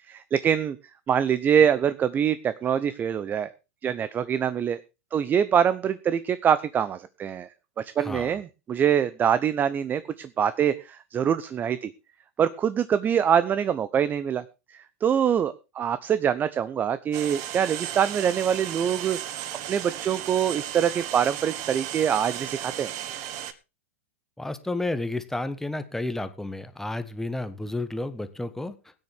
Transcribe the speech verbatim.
लेकिन मान लीजिए अगर कभी टेक्नोलॉजी फेल हो जाए या नेटवर्क ही ना मिले, तो ये पारंपरिक तरीके काफ़ी काम आ सकते हैं। बचपन हाँ। में मुझे दादी-नानी ने कुछ बातें ज़रूर सुनाई थी, पर खुद कभी आज़माने का मौका ही नहीं मिला। तो आपसे जानना चाहूँगा कि क्या रेगिस्तान में रहने वाले लोग अपने बच्चों को इस तरह के पारंपरिक तरीके आज भी सिखाते हैं? वास्तव में रेगिस्तान के ना कई इलाकों में आज भी ना बुजुर्ग लोग बच्चों को